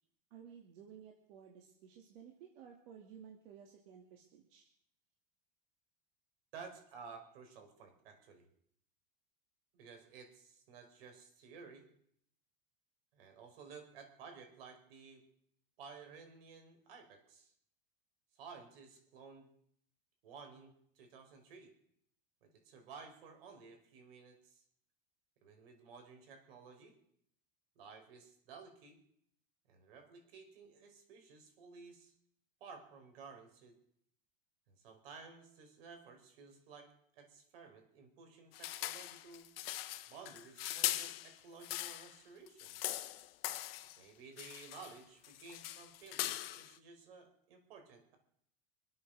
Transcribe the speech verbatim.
Are we doing it for the species benefit or for human curiosity and prestige? That's a crucial point, actually, because it's not just theory. And also look at projects like the Pyrenean ibex. Scientists cloned one in two thousand three, but it survived for only a few minutes. Even with modern technology, life is delicate, and replicating a species fully is far from guaranteed. And sometimes this effort feels like experiment in pushing technological boundaries more than ecological restoration. Maybe the knowledge we gain from failure is just as important